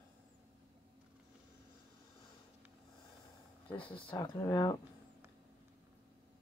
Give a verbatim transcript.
this is talking about.